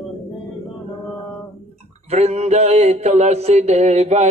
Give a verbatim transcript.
वृंदे तुलसी देव